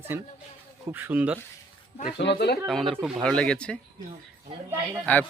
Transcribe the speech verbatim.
খুব সুন্দর দেখুন, আমাদের খুব ভালো লেগেছে। আর